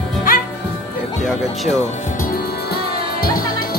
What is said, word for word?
If y'all can chill.